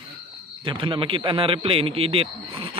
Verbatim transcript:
Di pa na makita na replay ni Edit.